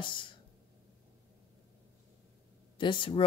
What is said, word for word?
this row